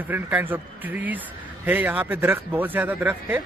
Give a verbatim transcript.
Different kinds of trees है। यहाँ पे दरख्त, बहुत ज्यादा दरख्त है।